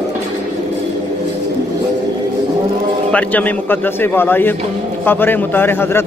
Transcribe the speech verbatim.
परचम मुक़द्दस वाला ये कब्र मुताहर हज़रत